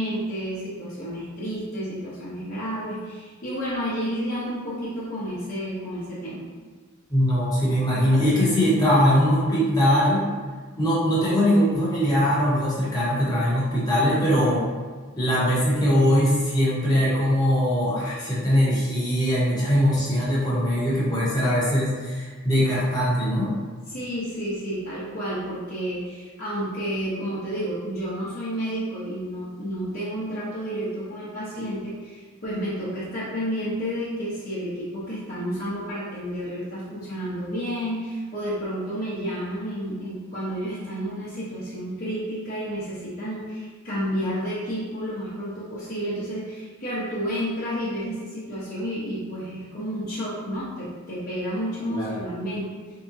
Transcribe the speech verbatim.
situaciones tristes, situaciones graves, y bueno, allí lidiando un poquito con ese con ese tema. No, sí, me imagino. Y es que si trabajar en un hospital, no, no tengo ningún familiar o amigo cercano que trabaje en hospitales, pero las veces que voy siempre hay como ah, cierta energía, hay muchas emociones de por medio que puede ser a veces desgastante, ¿no? Sí, sí, sí, tal cual, porque aunque, como te digo, yo no soy médico y no, no tengo un trato directo con el paciente, pues me toca estar pendiente de que si el equipo que están usando para atenderlo está funcionando bien, o de pronto me llaman en, en cuando ellos están en una situación crítica y necesitan cambiar de equipo lo más pronto posible. Entonces, claro, tú entras y ves esa situación y, y pues es como un shock, ¿no? Te, te pega mucho Claro. emocionalmente.